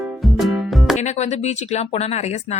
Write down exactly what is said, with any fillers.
எனக்கு வந்து பீச்சுக்குலாம் போனால் நிறைய ஸ்நாக்ஸ்